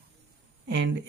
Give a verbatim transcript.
and